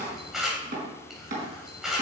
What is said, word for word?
(no speech)